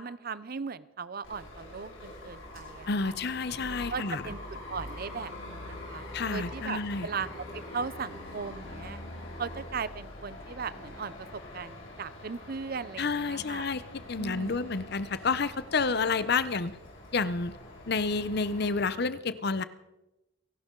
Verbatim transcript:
มันทำให้เหมือนเขาอะอ่อนต่อโลกจนเกินไปออะา ค่ะ ใช่ ๆ ค่ก็จะเป็ะ นจุดอ่อนได้แบบหนึ่งนะคะ ค่ะ โดยที่ใชแบบเวล่ าเขาไปเข้าสังคม อย่างเงี้ย เขาจะกลายเป็นคนที่แบบเหมือนอ่อนประสบการณ์จากเพื่อน ๆ อะไรใอย่างเงี้ยชค่่ ะ ๆ คิดอย่าองืงั้นด้วยเหมือนม กันค่ะ ก็ให้เขาเจออะไรบ้าง อย่าง อย่างใน ใน ในเวลาเขาเล่นเกมออนไล